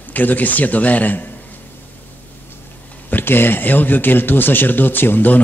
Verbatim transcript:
credo che sia dovere, perché è ovvio che il tuo sacerdozio è un dono